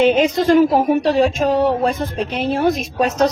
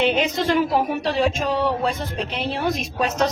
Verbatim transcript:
Estos son un conjunto de ocho huesos pequeños dispuestos